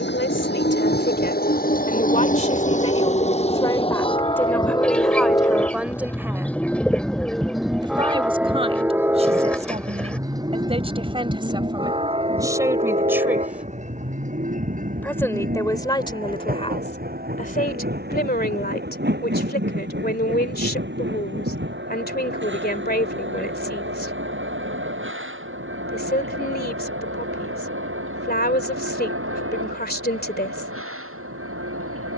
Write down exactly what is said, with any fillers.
closely to her figure, and the white chiffon veil, thrown back, did not wholly hide her abundant hair. "The fire was kind," she said stubbornly, as though to defend herself from it, "and showed me the truth." Presently there was light in the little house, a faint glimmering light, which flickered when the wind shook the walls, and twinkled again bravely when it ceased. The silken leaves of the poppies, flowers of sleep, had been crushed into this.